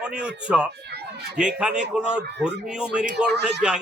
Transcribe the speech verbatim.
উৎসব যেখানে কোনো ধর্মীয় মেরুকরণের জায়গা